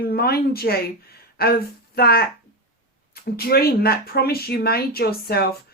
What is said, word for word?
remind you of that dream, that promise you made yourself